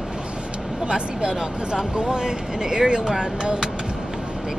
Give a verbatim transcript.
Put my seatbelt on because I'm going in an area where I know they